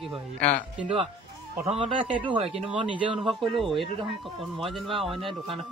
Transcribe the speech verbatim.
কি হয় কিন্তু প্ৰথমতে সেইটো হয় কিন্তু মই নিজে অনুভৱ কৰিলো এইটো দেখোন মই যেনিবা অন্য দোকান